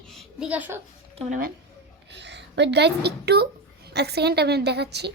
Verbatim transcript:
দিকে আসো cameraman. Wait guys, একটু এক সেকেন্ড আমি দেখাচ্ছি।